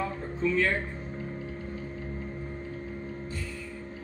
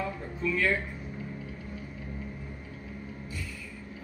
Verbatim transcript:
Kumiak